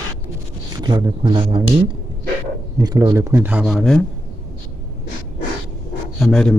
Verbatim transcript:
ကလောက်လေးဖွင့်လိုက်ပါပြီဒီကလောက်လေးဖွင့်ထားပါတယ်အမဲဒီ